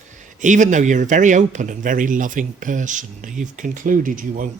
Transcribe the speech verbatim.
Even though you're a very open and very loving person, you've concluded you won't